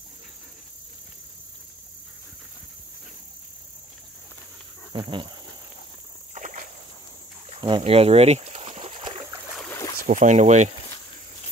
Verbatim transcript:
Uh-huh. All right, you guys ready? Let's go find a way.